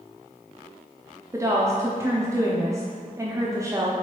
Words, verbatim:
The dolls took turns doing this and heard the shell